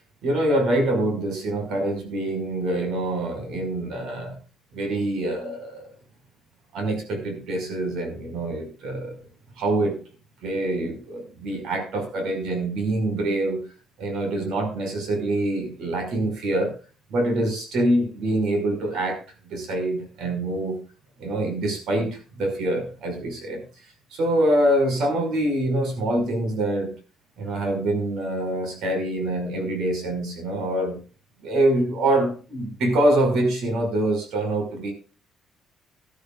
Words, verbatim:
You know, you're right about this. You know, courage being, uh, you know, in uh, very uh, unexpected places, and you know, it uh, how it play the act of courage and being brave. You know, it is not necessarily lacking fear, but it is still being able to act, decide, and move. You know, despite the fear, as we say. So, uh, some of the you know small things that you know have been uh, scary in an everyday sense, you know or eh, or because of which you know those turn out to be